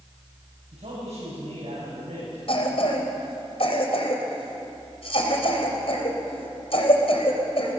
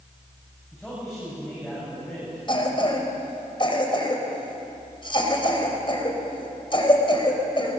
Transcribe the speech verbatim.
He told me she was made out of a ridge.